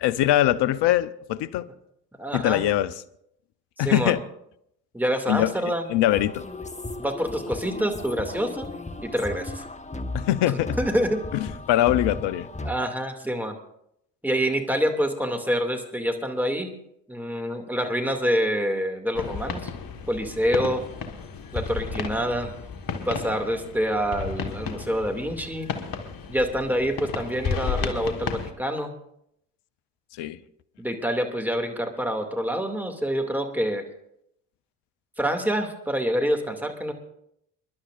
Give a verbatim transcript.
Es ir a la Torre Eiffel, fotito, y te la Ajá, llevas. Simón. Llegas a En, lla- en Ámsterdam, llaverito. vas por tus cositas, tu gracioso, y te regresas. Parada obligatoria. Ajá, Simón. Y ahí en Italia puedes conocer, este, ya estando ahí, mm, las ruinas de, de los romanos, Coliseo, la Torre Inclinada, pasar este, al, al Museo Da Vinci. Ya estando ahí, pues también ir a darle la vuelta al Vaticano. Sí. De Italia, pues ya brincar para otro lado, ¿no? O sea, yo creo que Francia, para llegar y descansar, que no.